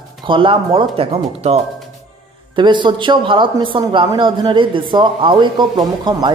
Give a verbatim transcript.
ଖୋଲା ମଳତ୍ୟାଗ ମୁକ୍ତ। ତେବେ ସ୍ୱଚ୍ଛ ଭାରତ ମିଶନ ଗ୍ରାମୀଣ ଅଧୀନରେ ଦେଶ ଆଉ ଏକ ପ୍ରମୁଖ